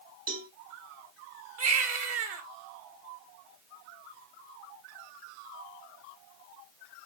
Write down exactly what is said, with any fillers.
(no speech)